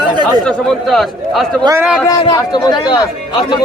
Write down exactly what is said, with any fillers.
আটশো পঞ্চাশ আটশো পঞ্চাশ আটশো পঞ্চাশ আটশো